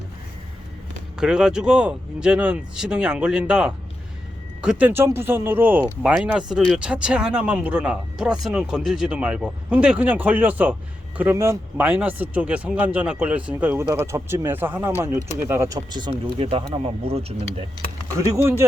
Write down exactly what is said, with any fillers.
그래가지고 이제는 시동이 안 걸린다. 그땐 점프선으로 마이너스를 요 차체 하나만 물어놔. 플러스는 건들지도 말고. 근데 그냥 걸렸어. 그러면 마이너스 쪽에 선간전압 걸려있으니까 여기다가 접지매서 하나만 요쪽에다가 접지선 여기에다 하나만 물어주면 돼. 그리고 이제